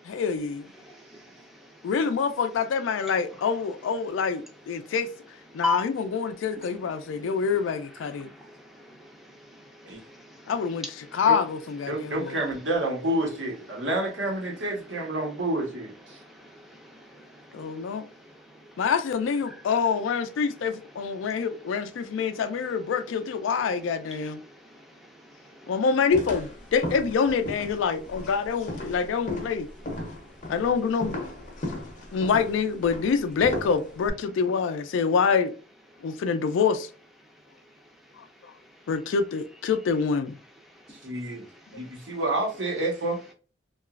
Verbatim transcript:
Hell yeah. Really, motherfucker thought that man like oh oh like in Texas. Nah, he wasn't going to Texas because he probably said that where everybody get caught in. I would have went to Chicago or some guy. Them cameras dead on bullshit. Atlanta cameras and Texas cameras on bullshit. Oh no. Man, I see a nigga uh, ran the street, stay uh, ran, ran the street for me in Tamir, bro, killed it. Why, goddamn? Well, more man, these folks, they, they be on that damn here like, oh God, they don't, like, they don't play. I don't do no white nigga, but this is a black couple, bro, killed it. Why? Said, why we finna divorce? Bro, killed it, killed that woman. Shit, you see what Offset asked for?